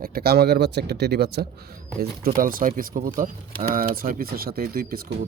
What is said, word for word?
একটা কামাগার বাচ্চা, একটা টেডি বাচ্চা। এই টোটাল ছয় পিস কবুতর, ছয় পিসের সাথে এই দুই পিস কবুতর।